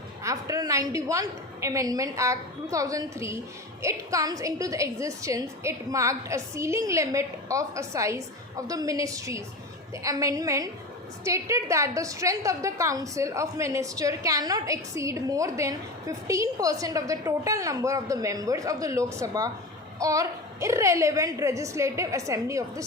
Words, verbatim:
After ninety-first Amendment Act two thousand three, it comes into the existence. It marked a ceiling limit of a size of the ministries. The amendment stated that the strength of the Council of Ministers cannot exceed more than fifteen percent of the total number of the members of the Lok Sabha or irrelevant legislative assembly of the